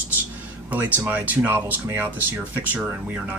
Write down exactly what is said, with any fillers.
relates to my two novels coming out this year, Fixer and We Are Not